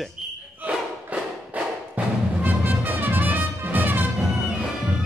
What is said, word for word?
Six.